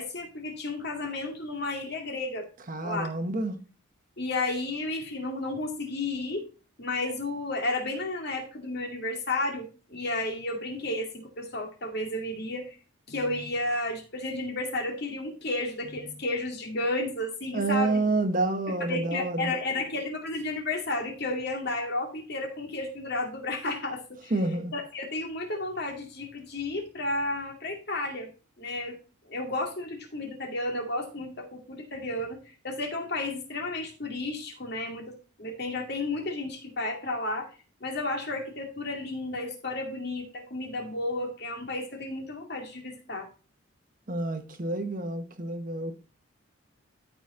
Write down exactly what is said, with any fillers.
porque tinha um casamento numa ilha grega. Caramba! Lá. E aí, enfim, não, não consegui ir, mas o, era bem na, na época do meu aniversário, e aí eu brinquei assim com o pessoal que talvez eu iria, que eu ia, de presente de aniversário, eu queria um queijo, daqueles queijos gigantes, assim, ah, sabe? Da hora, eu falei que era, era aquele meu presente de aniversário, que eu ia andar a Europa inteira com queijo pendurado do braço. Então, assim, eu tenho muita vontade de, de ir pra, pra Itália, né? Eu gosto muito de comida italiana, eu gosto muito da cultura italiana. Eu sei que é um país extremamente turístico, né? Muitas, tem, já tem muita gente que vai pra lá, mas eu acho a arquitetura linda, a história bonita, a comida boa, que é um país que eu tenho muita vontade de visitar. Ah, que legal, que legal.